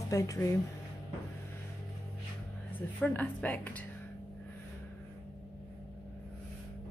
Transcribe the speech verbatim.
bedroom has a front aspect.